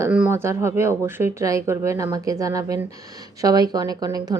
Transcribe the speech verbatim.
মজার হবে, অবশ্যই ট্রাই করবেন, আমাকে জানাবেন। সবাইকে অনেক অনেক ধন্যবাদ।